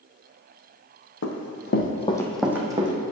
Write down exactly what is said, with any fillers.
(no speech)